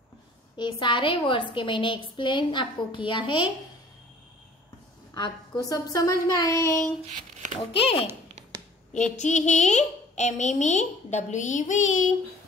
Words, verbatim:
ये सारे वर्ड्स के मैंने एक्सप्लेन आपको किया है, आपको सब समझ में आए हैं। ओके, एच ई ही, एम ई मी, डब्ल्यू ई वी।